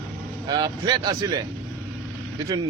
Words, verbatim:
flat আছিলে যিটো